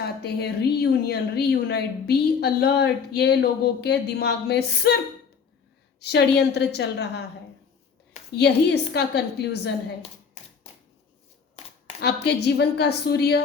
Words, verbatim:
आते हैं reunion, reunite, be alert, ये लोगों के दिमाग में सिर्फ षड्यंत्र चल रहा है, यही इसका कंक्लूजन है। आपके जीवन का सूर्य